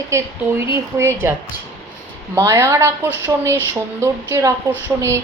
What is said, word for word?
থেকে তৈরি হয়ে যাচ্ছি। মায়ার আকর্ষণে, সৌন্দর্যের আকর্ষণে